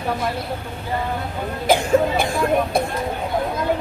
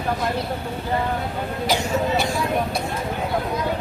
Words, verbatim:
Kapal itu tunggu.